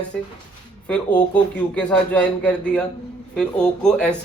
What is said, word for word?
ऐसे, फिर ओ को क्यू के साथ ज्वाइन कर दिया, फिर ओ को एस